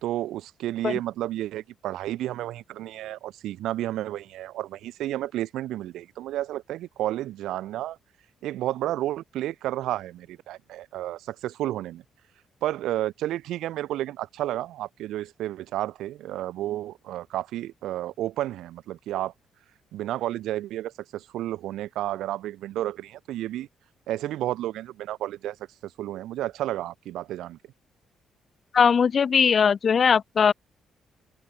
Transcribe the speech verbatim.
तो उसके लिए पर मतलब ये है कि पढ़ाई भी हमें वहीं करनी है और सीखना भी हमें वहीं है, और वहीं से ही हमें प्लेसमेंट भी मिल जाएगी। तो मुझे ऐसा लगता है कि कॉलेज जाना एक बहुत बड़ा रोल प्ले कर रहा है मेरी राय में सक्सेसफुल होने में। पर अ, चलिए ठीक है, मेरे को लेकिन अच्छा लगा आपके जो इस पे विचार थे, अ, वो अ, काफी ओपन है, मतलब कि आप बिना कॉलेज जाए भी अगर सक्सेसफुल होने का अगर आप एक विंडो रख रही हैं, तो ये भी ऐसे भी बहुत लोग हैं जो बिना कॉलेज जाए सक्सेसफुल हुए हैं। मुझे अच्छा लगा आपकी बातें जान के। हाँ, मुझे भी अ, जो है आपका